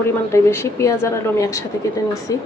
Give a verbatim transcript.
পরিমাণটাই বেশি। পেঁয়াজ আর আলু আমি একসাথে কেটে নিছি।